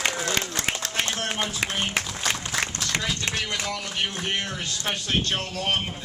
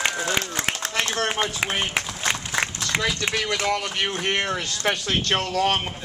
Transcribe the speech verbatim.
Thank you very much, Wayne. It's great to be with all of you here, especially Joe Long.